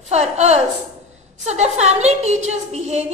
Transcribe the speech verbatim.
for us. So the family teaches behavior